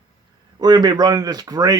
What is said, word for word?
We're going to be running this great